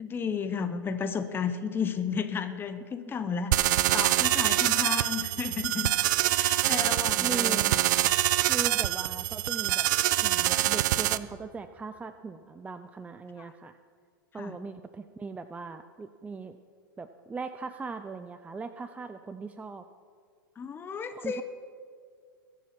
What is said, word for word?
ดีค่ะ มันเป็นประสบการณ์ที่ ดี ในการเดินขึ้นเขาและสอบผู้ชายข้าง ๆ ในระหว่างมี เดิน มีแบบว่าเขาจะมีแบบเหมือนแบบเด็กทุกคนเขาจะแจกผ้าคาดหัวตามคณะ อย่างเงี้ยค่ะ เขคา่บอกว่าะ มีประเภทมีแบบว่า มีมีแบบแลกผ้าคาด อะไรอย่างเงี้ยค่ะ แลกผ้าคาดกับคนที่ชอบ อ๋อ จริง คนชอบ